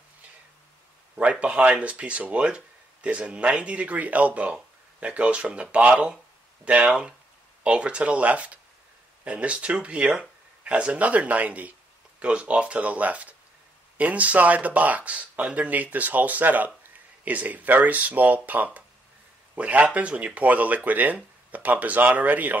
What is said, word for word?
Right behind this piece of wood, there's a ninety degree elbow that goes from the bottle down over to the left, and this tube here has another ninety, goes off to the left. Inside the box, underneath this whole setup, is a very small pump. What happens when you pour the liquid in, the pump is on already, you don't